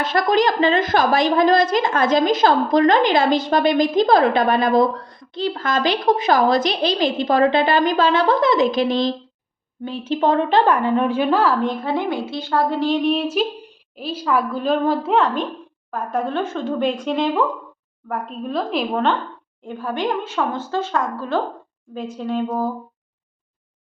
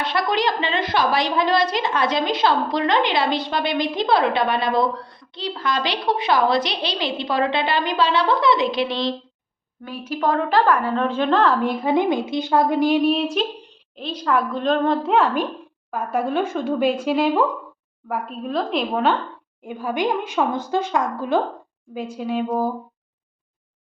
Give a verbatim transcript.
আশা করি আপনারা সবাই ভালো আছেন। আজ আমি সম্পূর্ণ নিরামিষভাবে মেথি পরোটা বানাবো। কিভাবে খুব সহজে এই মেথি পরোটাটা আমি বানাবো তা দেখে নিই। মেথি পরোটা বানানোর জন্য আমি এখানে মেথি শাক নিয়ে নিয়েছি। এই শাকগুলোর মধ্যে আমি পাতাগুলো শুধু বেছে নেব, বাকিগুলো নেব না। এভাবেই আমি সমস্ত শাকগুলো বেছে নেব।